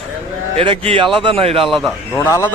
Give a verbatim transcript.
এটা কি আলাদা না? এটা আলাদা, রোড আলাদা।